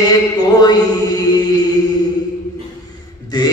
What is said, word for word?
कोई